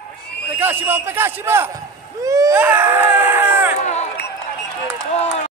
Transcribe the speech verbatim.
Pegar, Simão, pegar, Simão!